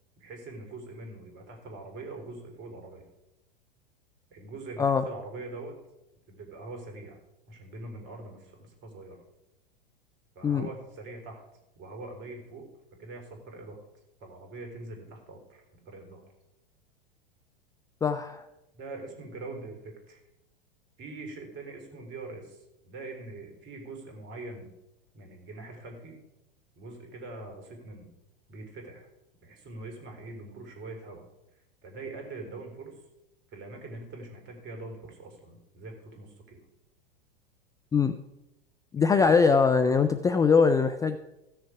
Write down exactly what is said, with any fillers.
بحيث ان جزء منه يبقى تحت العربيه وجزء فوق العربيه. الجزء اللي تحت اه العربيه دوت بيبقى هوا سريع، عشان بينه وبين الارض مس- مسافه صغيره، امم فهوا سريع تحت وهوا قليل فوق، فكده يحصل فرق ضغط، فالعربيه تنزل لتحت اكتر من فرق الضغط. صح. ده اسمه جراوند افكت. في شيء تاني اسمه دي ار اس، ده ان في جزء معين من الجناح الخلفي، جزء كده بسيط منه بيتفتح بحيث انه يسمح ايه بمرور شويه هواء، فده يقلل الداون فورس في الاماكن اللي انت مش محتاج فيها داون فورس اصلا، زي الخطوط المستقيمه. امم دي حاجة عادية اه، يعني وانت بتحوي دول اللي محتاج